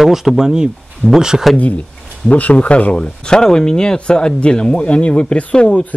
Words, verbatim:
того, чтобы они больше ходили, больше выхаживали. Шаровые меняются отдельно, они выпрессовываются.